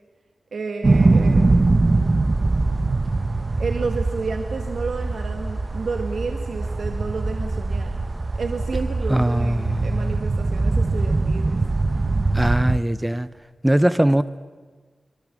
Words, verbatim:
eh, eh, los estudiantes no lo dejarán dormir si usted no los deja soñar. Eso siempre lo oh. ven en manifestaciones estudiantiles. Ah, ya, ya. No es la famosa